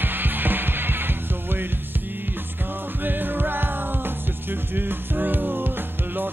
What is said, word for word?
So wait and see, it's coming around. It's drifted through the lost